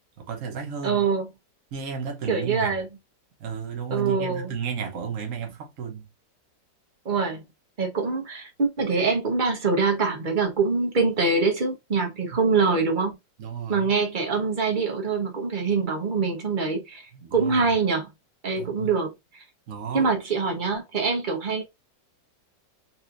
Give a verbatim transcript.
nó có thể rách hơn. Ừ, Như em đã từng kiểu nghe như nhạc, là ờ đúng rồi, như em đã ừ, từng nghe nhạc của ông ấy mà em khóc luôn. uầy, thế cũng phải thế em cũng đa sầu đa cảm với cả cũng tinh tế đấy chứ, nhạc thì không lời, đúng không? Đúng rồi, Mà nghe cái âm giai điệu thôi mà cũng thấy hình bóng của mình trong đấy, đúng cũng rồi, hay nhở. Ê, đúng cũng rồi. được. Nhưng Nó mà chị hỏi nhá, thế em kiểu hay